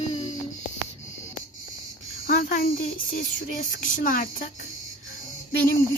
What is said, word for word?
Hmm. Hanımefendi siz şuraya sıkışın artık. Benim güç